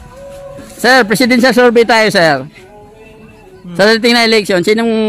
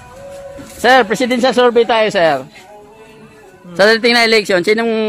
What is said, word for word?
Sir, presidential survey tayo, sir. Hmm. Sa dating na election, sinong